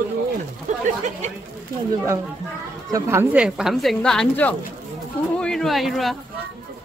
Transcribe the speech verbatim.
저 밤새 밤새 너 앉아. 오 이리 와 이리 와.